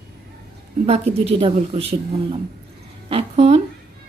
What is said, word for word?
বাকি দুটি double crochet বুনলাম। এখন